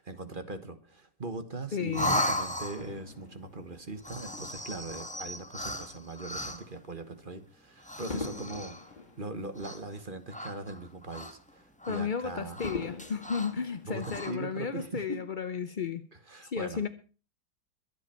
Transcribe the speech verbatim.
encontré Petro. Bogotá sí, Sí, históricamente es mucho más progresista, entonces claro, eh, hay una concentración mayor de gente que apoya a Petro ahí, pero sí son como lo- lo- la- las diferentes caras del mismo país. Y para mí Bogotá es acá, tibia. O sea, en Bogotá es serio, tibia para mí para ti. es tibia, para mí sí. Sí, o sí Bueno, no.